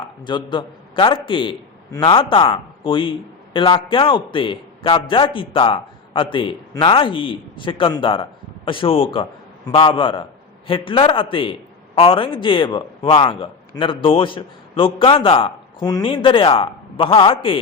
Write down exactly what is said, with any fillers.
ਯੁੱਧ ਕਰਕੇ ਨਾ ਤਾਂ ਕੋਈ ਇਲਾਕਿਆਂ ਉੱਤੇ ਕਬਜ਼ਾ ਕੀਤਾ ਅਤੇ ਨਾ ਹੀ ਸਿਕੰਦਰ, ਅਸ਼ੋਕ, ਬਾਬਰ, ਹਿਟਲਰ ਅਤੇ ਔਰੰਗਜ਼ੇਬ ਵਾਂਗ ਨਿਰਦੋਸ਼ ਲੋਕਾਂ ਦਾ ਖੂਨੀ ਦਰਿਆ ਬਹਾ ਕੇ